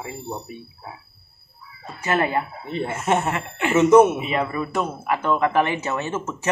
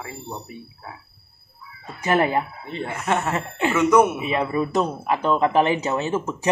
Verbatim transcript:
kemarin dua pika. Beja lah ya. Iya. Beruntung. Iya beruntung atau kata lain Jawanya itu beja.